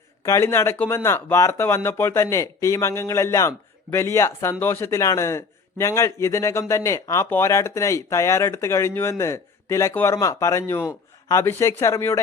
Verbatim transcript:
കളി നടക്കുമെന്ന വാർത്ത വന്നപ്പോൾ തന്നെ ടീം അംഗങ്ങളെല്ലാം വലിയ സന്തോഷത്തിലാണ്. ഞങ്ങൾ ഇതിനകം തന്നെ ആ പോരാട്ടത്തിനായി തയ്യാറെടുത്തു കഴിഞ്ഞുവെന്ന് തിലക് വർമ്മ പറഞ്ഞു. അഭിഷേക് ശർമ്മയുടെ